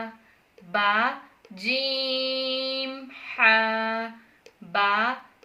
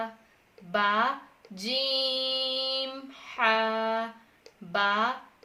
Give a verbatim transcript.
ba, jim, ha, ba,